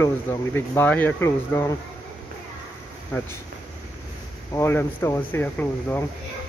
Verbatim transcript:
Closed down. The big bar here closed down. That's all them stores here closed down.